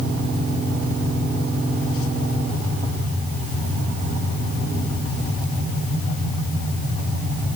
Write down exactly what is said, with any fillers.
(no speech)